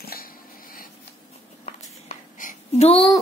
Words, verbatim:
दो